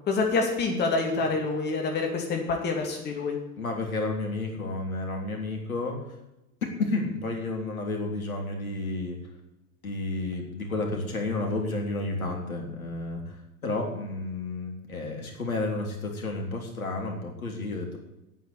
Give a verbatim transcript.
Cosa ti ha spinto ad aiutare lui, ad avere questa empatia verso di lui? Ma perché era un mio amico, era un mio amico, poi io non avevo bisogno di di di quella per cioè io non avevo bisogno di un aiutante, ehm, però, mhmm, ehm, siccome era in una situazione un po' strana, un po' così, ho detto